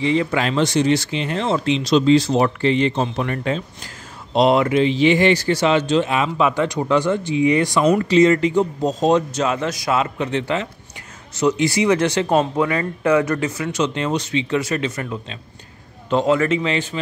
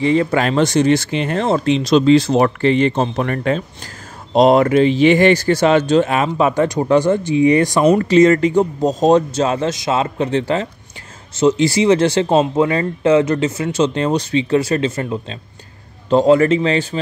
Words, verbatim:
ये ये primer series के हैं और तीन सौ बीस वॉट के ये कंपोनेंट हैं। और ये है इसके साथ जो एम्प आता है छोटा सा जी, ये साउंड क्लियरिटी को बहुत ज़्यादा शार्प कर देता है। सो so, इसी वजह से कंपोनेंट जो डिफरेंस होते हैं वो स्पीकर से डिफरेंट होते हैं। तो ऑलरेडी मैं इसमें